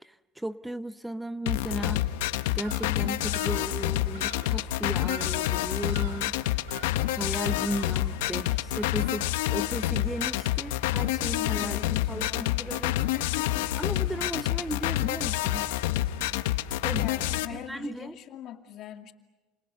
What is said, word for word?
Çok duygusalım. Mesela gerçekten kötü bir oluyorum. Tak diye ağlayabiliyorum. Hayal dünyam dehşet ötesi geniştir. Her şeyin hayalini falan kurabilirim. Ama bu durum hoşuma gidiyor biliyor musun? Yani hayal gücü Bence geniş olmak güzel bir şey.